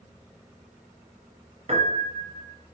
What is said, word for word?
(no speech)